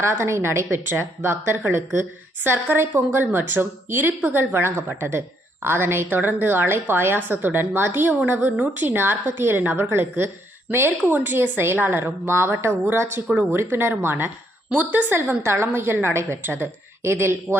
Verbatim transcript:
ஆராதனை நடைபெற்ற பக்தர்களுக்கு சர்க்கரை பொங்கல் மற்றும் இனிப்புகள் வழங்கப்பட்டது. அதனைத் தொடர்ந்து அலை பாயாசத்துடன் மதிய உணவு நூற்றி நாற்பத்தி ஏழு நபர்களுக்கு மேற்கு ஒன்றிய செயலாளரும் மாவட்ட ஊராட்சி குழு உறுப்பினருமான முத்துசெல்வம் தலைமையில் நடைபெற்றது. இதில்